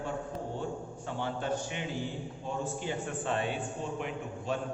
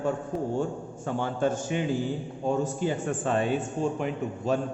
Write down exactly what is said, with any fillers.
number four समांतर श्रेणी और उसकी एक्सरसाइज फोर पॉइंट वन